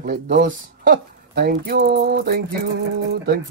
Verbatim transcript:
Like those. Thank you, thank you, thank you.